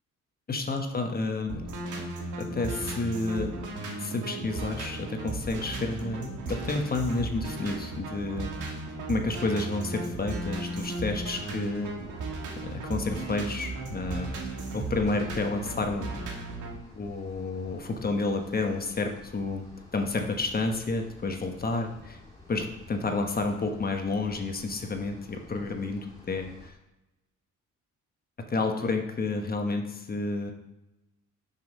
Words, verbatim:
Está, está. hum, até se, se pesquisares, até consegues ver. Ele tem um plano mesmo definido de como é que as coisas vão ser feitas, dos testes que, eh, que vão ser feitos. Eh, ele primeiro quer lançar o, o foguetão dele até, um certo, até uma certa distância, depois voltar, depois tentar lançar um pouco mais longe e assim sucessivamente ir progredindo até, até à altura em que realmente